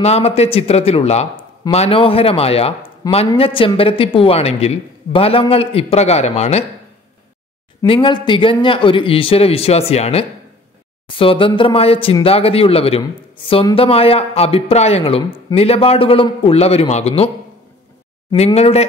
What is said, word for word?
ഒന്നാമത്തെ ചിത്രത്തിലുള്ള മനോഹരമായ മഞ്ഞ ചെമ്പരത്തിപ്പൂവാണെങ്കിൽ ഫലങ്ങൾ ഇപ്രകാരമാണ്. നിങ്ങൾ തികഞ്ഞ ഒരു ഈശ്വര വിശ്വാസിയാണ്. സ്വതന്ത്രമായ ചിന്താഗതിയുള്ളവരും സ്വന്തമായ അഭിപ്രായങ്ങളും നിലപാടുകളും ഉള്ളവരുമാകുന്നു. നിങ്ങളുടെ